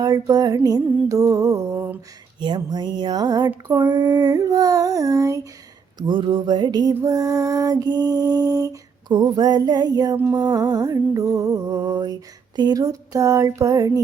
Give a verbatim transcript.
பணிந்தோம் எமையாட்கொள்வாய் குருவடிவாகி குவலயமாண்டோய் திருத்தாள் பணி